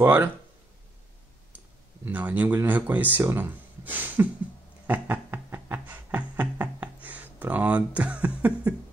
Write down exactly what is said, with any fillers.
fora. Não, a língua ele não reconheceu, não. Pronto.